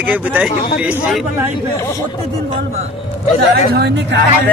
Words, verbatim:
বেশি প্রত্যেকদিন বলবা